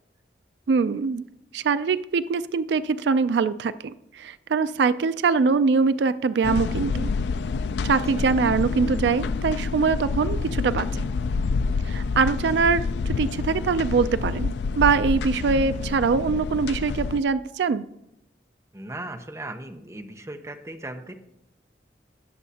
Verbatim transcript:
হুম, শারীরিক ফিটনেস কিন্তু এক্ষেত্রে অনেক ভালো থাকে। কারণ সাইকেল চালানো নিয়মিত একটা ব্যায়ামও কিন্তু। ট্রাফিক জ্যাম এড়ানো কিন্তু যায়, তাই সময়ও তখন কিছুটা বাঁচে। আরো জানার যদি ইচ্ছে থাকে তাহলে বলতে পারেন। বা এই বিষয়ে ছাড়াও অন্য কোনো বিষয় কি আপনি জানতে চান? না আসলে আমি এই বিষয়টাতেই জানতে